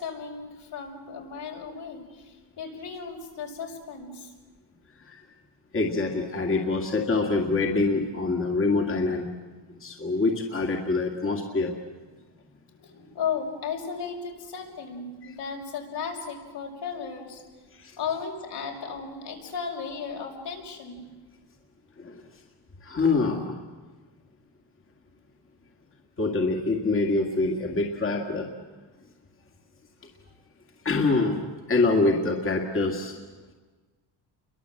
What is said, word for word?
coming from a mile away. It ruins the suspense. Exactly, and it was set of a wedding on the remote island, so which added to the atmosphere. Oh, isolated setting. That's a classic for thrillers. Always add on extra layer of tension. Huh, totally. It made you feel a bit trapped, uh, along with the characters.